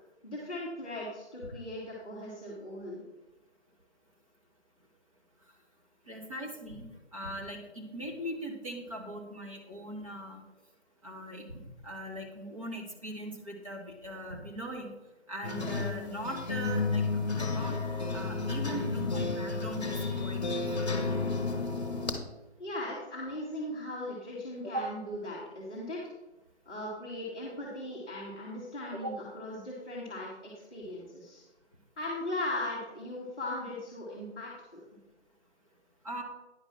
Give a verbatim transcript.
different threads to create a cohesive whole. Precisely, uh, like it made me to think about my own, uh, uh, uh, like own experience with the be- uh, belowing, and uh, not uh, like not uh, even though my background is quite different. Yeah, it's amazing how literature can do that, isn't it? Uh, create empathy and understanding across different life experiences. I'm glad you found it so impactful.